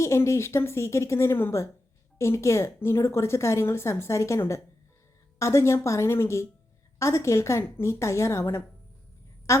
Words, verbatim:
നീ എൻ്റെ ഇഷ്ടം സ്വീകരിക്കുന്നതിന് മുമ്പ് എനിക്ക് നിന്നോട് കുറച്ച് കാര്യങ്ങൾ സംസാരിക്കാനുണ്ട്. അത് ഞാൻ പറയണമെങ്കിൽ അത് കേൾക്കാൻ നീ തയ്യാറാവണം.